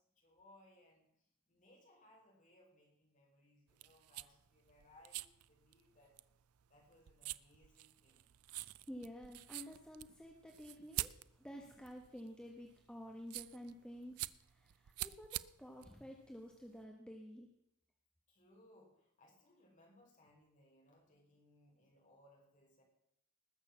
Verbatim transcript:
joy, and nature has a way of making memories, you know, magically. And I believe that that was an amazing thing. Yes, and the sunset that evening, the sky painted with oranges and pinks. It was a perfect close to the day. True. I still remember standing there, you know, taking in all of this.